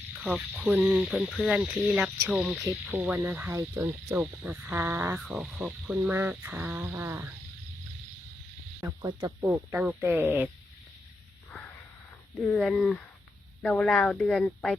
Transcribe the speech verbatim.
ขอบคุณเพื่อนๆที่รับชมคลิปภูวรรณไทยจนจบนะคะขอขอบคุณมากค่ะเราก็จะปลูกตั้งแต่เดือนราวๆเดือนป